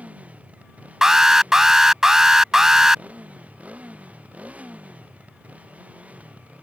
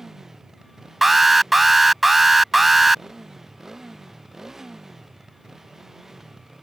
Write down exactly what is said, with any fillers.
(no speech)